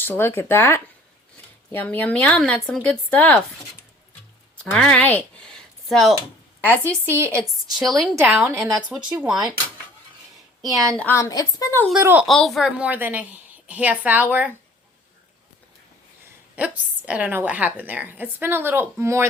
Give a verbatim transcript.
Look at that. Yum, yum, yum. That's some good stuff. All right. So, as you see, it's chilling down, and that's what you want. And um, it's been a little over more than a half hour. Oops, I don't know what happened there. It's been a little more